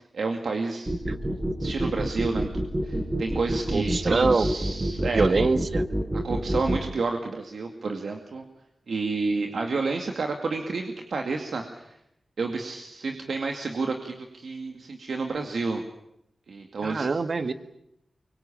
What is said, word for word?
É um país estilo Brasil, né? Tem coisas que... Corrupção, é, violência. A corrupção é muito pior do que o Brasil, por exemplo. E a violência, cara, por incrível que pareça, eu me sinto bem mais seguro aqui do que me sentia no Brasil. Então, Caramba, é mesmo.